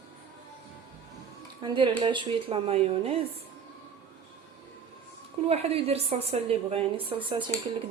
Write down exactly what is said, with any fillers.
غندير عليها شويه لا مايونيز. كل واحد يدير الصلصه اللي بغا، يعني الصلصات يمكن لك